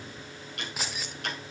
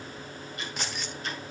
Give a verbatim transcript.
(no speech)